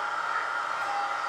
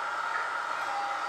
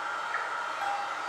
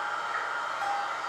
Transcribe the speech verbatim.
(no speech)